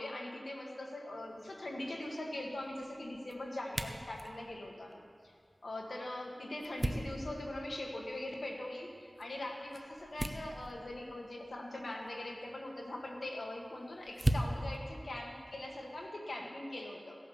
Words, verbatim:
आणि तिथे मस्त असं अ, जसं थंडीच्या दिवसात गेलो आम्ही जसं की डिसेंबर, जानेवारी स्टार्टिंगला गेलो होतो आम्ही. अ, तर अ, तिथे थंडीचे दिवस होते म्हणून आम्ही शेकोटी वगैरे पेटवली आणि रात्री मस्त सगळ्या अशा अ, जणी म्हणजे असं आमच्या मॅम वगैरे ते पण होत्या. आपण ते अ, एक म्हणतो ना, एक स्काउट गाईडचं कॅम्प केल्यासारखं आम्ही ते कॅम्पिंग केलं होतं.